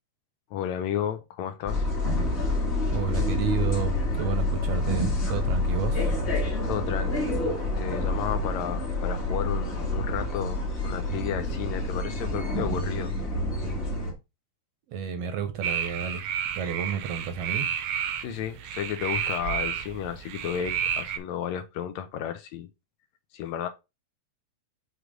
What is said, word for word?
Hola amigo, ¿cómo estás? Hola querido, qué bueno escucharte. ¿Todo tranquilo? Todo tranqui. Te llamaba para, para jugar un, un rato una trivia de cine, ¿te parece? Porque estoy aburrido. Eh, me re gusta la idea, dale. Dale, vos me preguntás a mí. Sí, sí, sé que te gusta el cine, así que te voy a ir haciendo varias preguntas para ver si, si en verdad